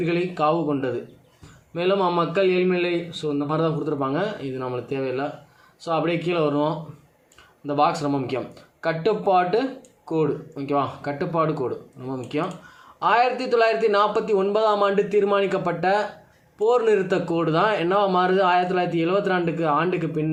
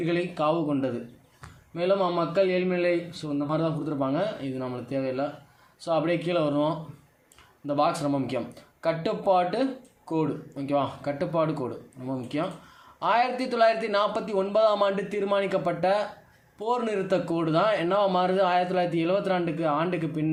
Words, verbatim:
உயிர்களை காவு கொண்டது. மேலும் அம்மக்கள் ஏழ்மையிலே ஸோ இந்த மாதிரி தான் கொடுத்துருப்பாங்க, இது நம்மளுக்கு தேவையில்லை. ஸோ அப்படியே கீழே வருவோம். இந்த பாக்ஸ் ரொம்ப முக்கியம். கட்டுப்பாட்டு கோடு, ஓகேவா, கட்டுப்பாடு கோடு ரொம்ப முக்கியம். ஆயிரத்தி தொள்ளாயிரத்தி நாற்பத்தி ஒன்பதாம் ஆண்டு தீர்மானிக்கப்பட்ட போர் நிறுத்த கோடு தான் என்னவா மாறுது, ஆயிரத்தி தொள்ளாயிரத்தி எழுபத்தி ரெண்டுக்கு ஆண்டுக்கு பின்